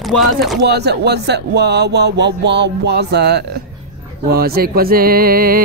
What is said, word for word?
Was it, was it, was it, wa, wa, wa, wa, was it? Was it, was it?